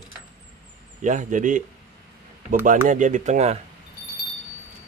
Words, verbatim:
Ya, jadi bebannya dia di tengah.